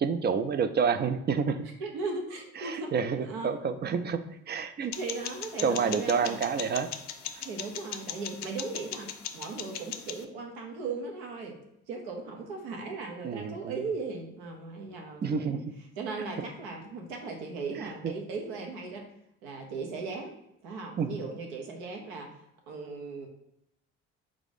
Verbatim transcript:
chính chủ mới được cho ăn chứ chứ Ờ. không không không Thì đó, thì không ai được cho ăn cái này hết. Thì đúng rồi, tại vì mà giống chỉ là mọi người cũng chỉ quan tâm thương nó thôi, chứ cũng không có phải là người ta cố ý gì mà bây giờ cho nên là chắc là chắc là chị nghĩ là ý, ý của em hay đó là chị sẽ dán, phải không? Ví dụ như chị sẽ dán là um,